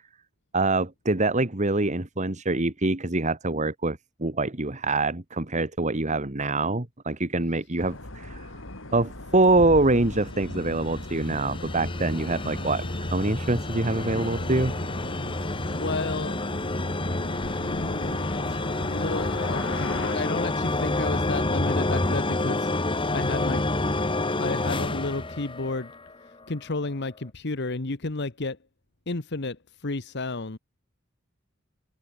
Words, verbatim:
Uh, did that like really influence your E P because you had to work with what you had compared to what you have now? Like you can make you have a full range of things available to you now, but back then you had like what? How many instruments did you have available to you? Well, I don't actually think I was that limited back then because I had like I had a little keyboard controlling my computer, and you can like get infinite free sound.